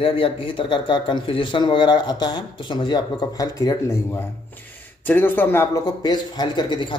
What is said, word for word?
या किसी प्रकार का कन्फ्यूजन वगैरह आता है तो समझिए आप लोग का फाइल क्रिएट नहीं हुआ है। चलिए दोस्तों, मैं आप लोग को पेज फाइल करके दिखा